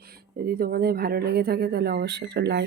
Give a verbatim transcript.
যদি তোমাদের ভালো লেগে থাকে তাহলে অবশ্যই একটা লাইক